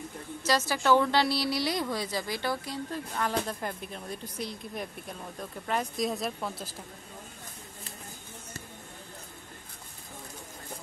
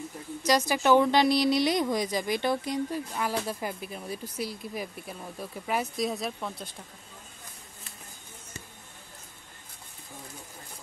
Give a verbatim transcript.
Just একটা ওড়না নিয়ে নিলেই হয়ে যাবে। এটাও কিন্তু আলাদা ফ্যাব্রিকের মধ্যে, একটু সিল্কি ফ্যাব্রিকের মধ্যে। ওকে, প্রাইস দুই হাজার পঞ্চাশ টাকা।